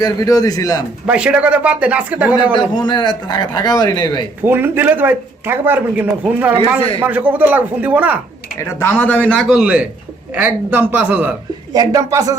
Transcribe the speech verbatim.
এর ভিডিও দিছিলাম ভাই, সেটা কথা বাদ দেন, আজকে কথা বলেন। ফোনের থাকা পারি নাই ভাই, ফোন দিলে তো ভাই থাকতে পারবেন কি না? ফোন মানুষের কবুতর লাগবে, ফোন দিব না। এটা দামাদামি না করলে একদম পাঁচ হাজার, একদম পাঁচ হাজার।